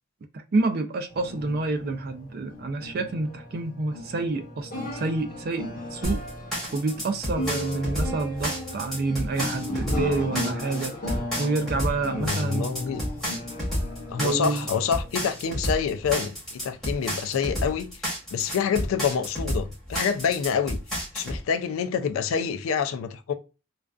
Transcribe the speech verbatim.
التحكيم ما بيبقاش قاصد إن هو يخدم حد، أنا شايف إن التحكيم هو سيء أصلًا، سيء، سيء، سوء، وبيتأثّر من مثلًا ضغط عليه من أي حد اتضايق والّا حاجة، ويرجع بقى ما مثلًا هو في هو صح، هو صح، في تحكيم سيء فعلًا، في تحكيم بيبقى سيء أوي، بس في حاجات بتبقى مقصودة، في حاجات باينة أوي، مش محتاج إن أنت تبقى سيء فيها عشان ما تحكمش.